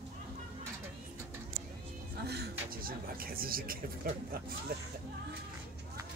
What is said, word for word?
같이 지금 막 개수식 해볼 맛네.